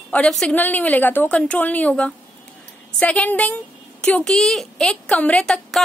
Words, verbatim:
और जब सिग्नल नहीं मिलेगा तो वो कंट्रोल नहीं होगा। सेकेंड थिंग, क्योंकि एक कमरे तक का